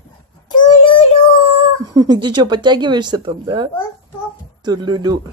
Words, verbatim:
Ты что, подтягиваешься там, да? Ту-лю-лю.